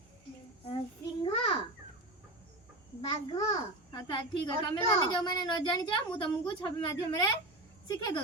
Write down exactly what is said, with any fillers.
સિંહ बाघ। हाँ ठीक है, तमे माने जो मैंने न जानी जा मु तुमको छवि माध्यम रे सिखे दो।